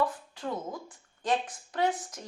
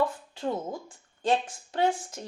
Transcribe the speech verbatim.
of truth expressed